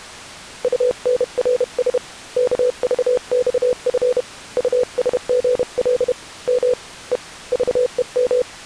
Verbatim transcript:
(no speech)